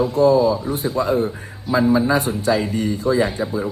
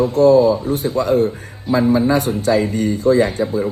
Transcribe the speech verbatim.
แล้วก็รู้สึกว่าเออมันมันน่าสนใจดีก็อยากจะเปิด